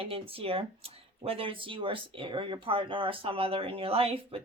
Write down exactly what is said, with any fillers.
It's here, whether it's you or, or your partner or some other in your life, but